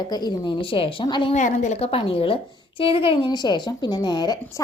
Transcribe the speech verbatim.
ഒക്കെ ഇരുന്നതിന് ശേഷം അല്ലെങ്കിൽ വേറെ എന്തെങ്കിലുമൊക്കെ പണികൾ ചെയ്ത് കഴിഞ്ഞതിന് ശേഷം പിന്നെ നേരെ